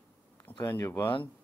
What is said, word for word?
Open your bond.